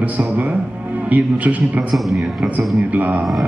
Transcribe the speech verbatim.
wesołe i jednocześnie pracownie, pracownie dla